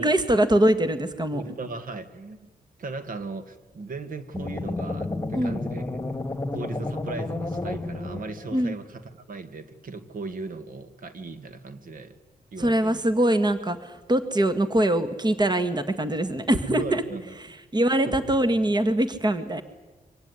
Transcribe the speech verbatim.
クエストが届いてるんですか、も本当は、はい。ただなんかあの、全然こういうのがってう。う感じで、ん。当日サプライズにしたいから、あまり詳うん。細は語らないで、けどこういうのがいいみたいな感じで言わそれれてる。はすごいなんか、どっちの声を聞いたらいいんだって感じですね。そうですね。言われた通りにやるべきかみたい。